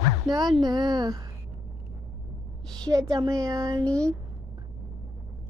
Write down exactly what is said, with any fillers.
No, no. Shit, I'm